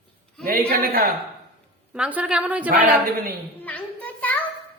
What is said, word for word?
এইখানে খা। মাংসটা কেমন হয়েছে বলো? ভাই আর দিবেনি। মাংসটাও